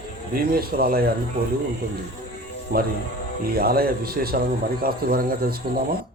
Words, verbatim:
భీమేశ్వర ఆలయాన్ని పోలి ఉంటుంది. మరి ఈ ఆలయ విశేషాలను మరి కాస్త వివరంగా తెలుసుకుందామా?